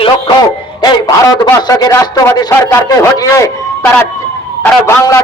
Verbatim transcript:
লক্ষ্য এই ভারতবর্ষকে রাষ্ট্রবাদী সরকারকে হটিয়ে তারা তারা বাংলা